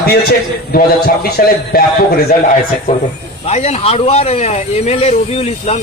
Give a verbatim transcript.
দিয়েছে দু হাজার ছাব্বিশ সালে ব্যাপক রেজাল্ট আইসেট করবে। ভাইজান হাড়ুয়ার এমএলএ রবিউল ইসলাম